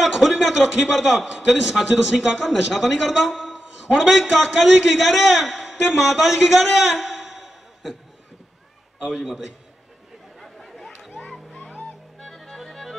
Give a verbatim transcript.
खोली मैं तो रखी भरदा कहती सच दसी काका नशा तो नहीं करता हुण बई काका जी की कह रहे हैं ते माता जी की कह रहे हैं आओ जी माता जी